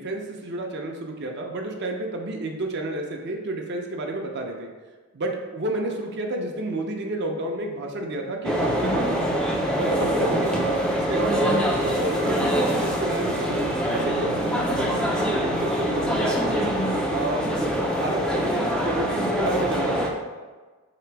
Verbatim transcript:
Defence से जुड़ा channel शुरू किया था, बट उस टाइम पे तब भी एक दो चैनल ऐसे थे जो डिफेंस के बारे में बता रहे थे। बट वो मैंने शुरू किया था जिस दिन मोदी जी ने लॉकडाउन में एक भाषण दिया था कि